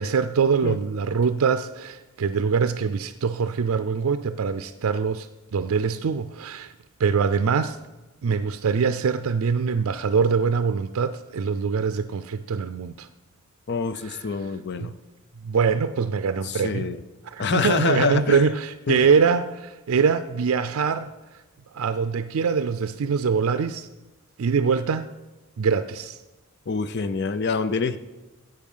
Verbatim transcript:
hacer todas las rutas que, de lugares que visitó Jorge Ibargüengoitia para visitarlos donde él estuvo. Pero además me gustaría ser también un embajador de buena voluntad en los lugares de conflicto en el mundo. Oh, eso estuvo muy bueno. Bueno, pues me gané un premio. Sí. Me gané un premio que era, era viajar a donde quiera de los destinos de Volaris y de vuelta gratis. Uy, genial. ¿Y a dónde iré?